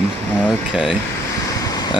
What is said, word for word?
Okay.